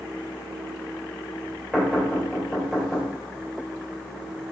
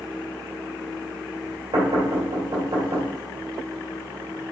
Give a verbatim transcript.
(no speech)